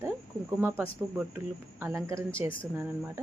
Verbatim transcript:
కుంకుమ పసుపు బొట్టులు అలంకరణ చేస్తున్నాను అనమాట.